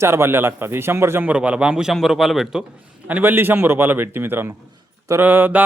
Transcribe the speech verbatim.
चार बाल्ल्या लागतात. हे शंभर शंभर रुपयाला, बांबू शंभर रुपयाला भेटतो आणि बल्ली शंभर रुपयाला भेटते मित्रांनो. तर दहा